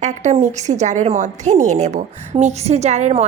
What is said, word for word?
একটা মিক্সি জারের মধ্যে নিয়ে নেব। মিক্সি জারের